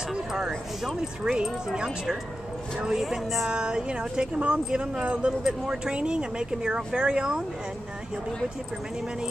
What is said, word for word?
Sweetheart. He's only three. He's a youngster. So you can, uh, you know, take him home, give him a little bit more training, and make him your very own, and uh, he'll be with you for many, many years.